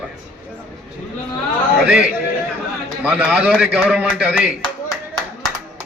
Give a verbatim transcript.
అదే మన ఆధ్వర్య గౌరవం అంటే అదే.